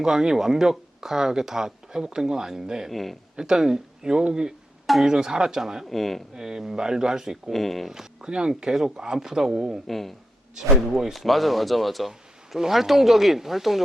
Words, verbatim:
건강이 완벽하게 다 회복된 건 아닌데 음. 일단 여기 일은 살았잖아요. 음. 에, 말도 할 수 있고 음. 그냥 계속 아프다고 음. 집에 누워 있으면 맞아 맞아 맞아 좀 활동적인 어. 활동적